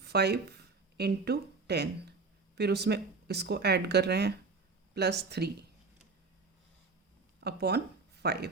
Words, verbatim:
Five into ten, फिर उसमें इसको ऐड कर रहे हैं प्लस थ्री अपॉन फाइव।